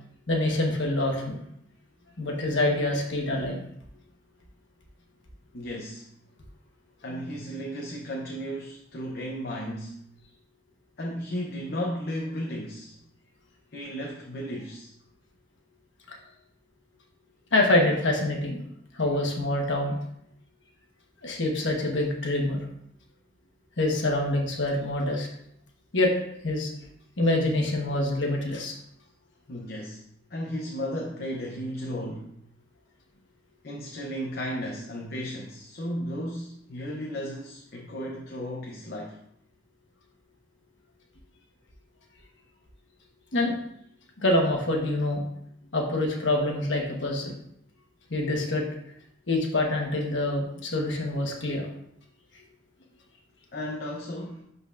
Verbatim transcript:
The nation fell off, but his ideas stayed alive. Yes, and his legacy continues through young minds. And he did not leave buildings, he left beliefs. I find it fascinating how a small town shaped such a big dreamer. His surroundings were modest, yet his imagination was limitless. Yes, and his mother played a huge role, instilling kindness and patience. So those early lessons echoed throughout his life. And Kalam offered, you know, approach problems like a puzzle. He tested each part until the solution was clear. And also,